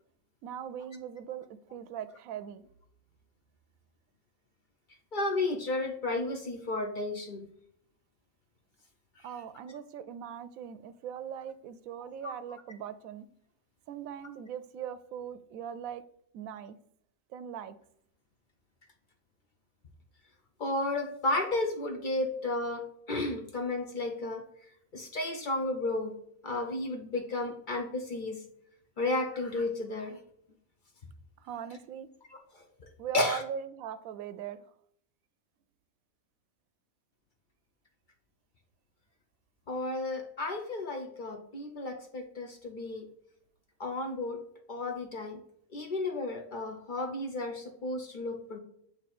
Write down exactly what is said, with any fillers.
Now being visible, it feels like heavy. Uh, we traded privacy for attention. Oh, and just to imagine if your life is really had like a button, sometimes it gives you a food, you're like, nice, ten likes. Or parties would get uh, comments like, uh, stay stronger, bro. Uh, we would become N P Cs reacting to each other. Honestly, we're already halfway there. Or I feel like uh, people expect us to be on board all the time, even if our uh, hobbies are supposed to look productive.